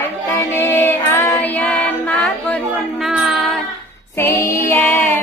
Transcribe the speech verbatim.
Ayyan makunna siya